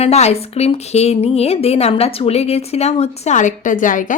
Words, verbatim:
ঠান্ডা আইসক্রিম খেয়ে নিয়ে দেন আমরা চলে গেছিলাম হচ্ছে আরেকটা জায়গায়।